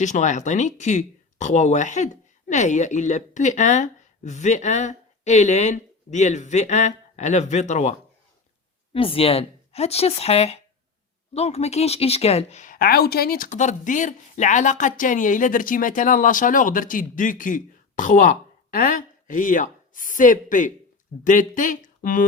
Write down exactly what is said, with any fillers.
شنو غيعطيني كيو ثلاثة واحد ما هي الا بي واحد في واحد الين ديال في واحد على في ثلاثة. مزيان هادشي صحيح دونك ما كاينش اشكال. عاوتاني تقدر دير العلاقه الثانيه الا درتي مثلا لا شالور درتي دو كيو ثلاثة واحد هي سي بي دي تي